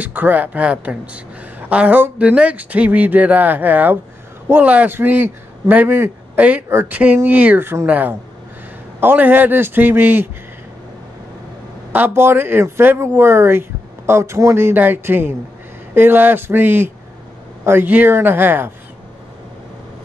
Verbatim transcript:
crap happens. I hope the next T V that I have will last me maybe eight or ten years from now. I only had this T V, I bought it in February of twenty nineteen. It lasts me a year and a half.